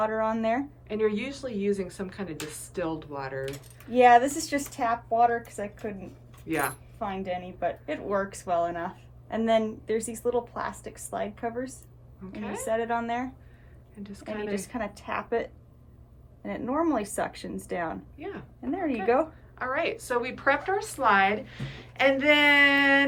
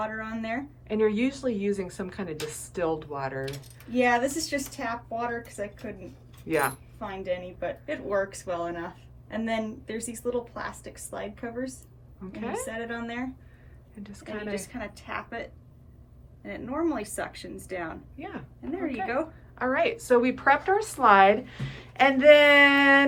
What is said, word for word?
water on there. And you're usually using some kind of distilled water. Yeah, this is just tap water because I couldn't yeah. find any, but it works well enough. And then there's these little plastic slide covers. Okay. And you set it on there. And just kind of just kind of tap it. And it normally suctions down. Yeah. And there okay. you go. All right, so we prepped our slide, and then